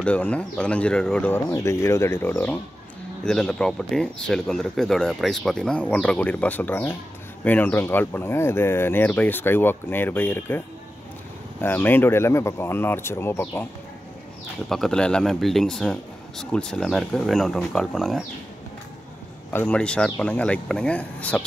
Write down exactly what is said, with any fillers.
Road ஒன்று பதினஞ்சு road வரும், இது இருபது அடி ரோடு வரும். இதில் இந்த ப்ராப்பர்ட்டி சேலுக்கு வந்திருக்கு. இதோட ப்ரைஸ் பார்த்திங்கன்னா ஒன்றரை கோடி ரூபாய் சொல்கிறாங்க. வேணுன்றவங்க கால் பண்ணுங்கள். இது நியர்பை ஸ்கை வாக் நியர்பை இருக்குது. மெயின் ரோடு எல்லாமே பக்கம், அண்ணா ஆர்ச்சி ரொம்ப பக்கம். இது பக்கத்தில் எல்லாமே பில்டிங்ஸு ஸ்கூல்ஸ் எல்லாமே இருக்குது. வேணுன்றவங்க கால் பண்ணுங்கள். அது முன்னாடி ஷேர் பண்ணுங்கள், லைக் பண்ணுங்கள், சப்ஸ்கிரைப்